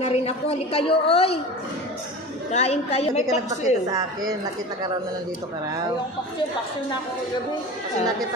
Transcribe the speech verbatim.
Na rin ako, hali kayo, oy. Kain kayo. Hindi ka nagpakita sa akin. Nakita ka raw na nandito ka raw. Ayong paksiw, paksiw na ako kagabi. Kasi nakita